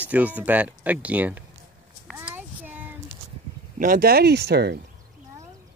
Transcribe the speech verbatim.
Steals the bat again. Now Daddy's turn.